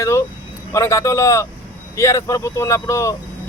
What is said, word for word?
మనం గతంలో టీఆర్ఎస్ ప్రభుత్వం ఉన్నప్పుడు